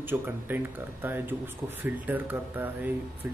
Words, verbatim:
जो कंटेंट करता है, जो उसको फिल्टर करता है,